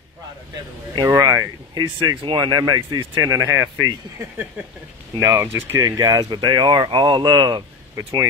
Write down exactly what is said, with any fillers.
Product everywhere. Right. He's six one. That makes these ten and a half feet. No, I'm just kidding, guys. But they are all of between